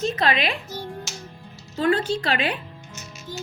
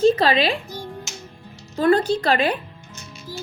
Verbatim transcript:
কি করে? বুনু কি করে?